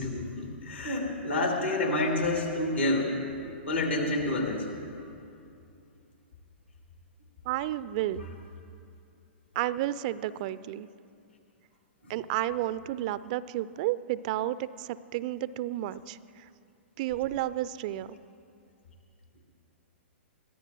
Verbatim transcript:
Last day reminds us to give full attention to others. I will. I will set the quietly. And I want to love the pupil without accepting the too much. Pure love is rare.